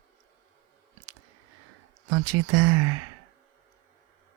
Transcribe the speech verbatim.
Don't you dare.